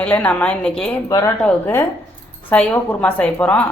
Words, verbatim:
இல்லை நம்ம இன்றைக்கி பரோட்டாவுக்கு சைவ குருமா செய்ய போகிறோம்.